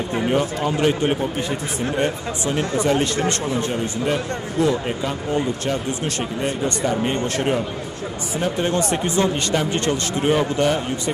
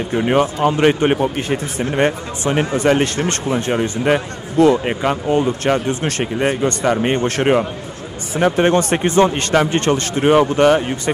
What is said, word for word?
görünüyor. Android Lollipop işletim sistemini ve Sony'nin özelleştirilmiş kullanıcı arayüzünde bu ekran oldukça düzgün şekilde göstermeyi başarıyor. Snapdragon sekiz yüz on işlemci çalıştırıyor. Bu da yüksek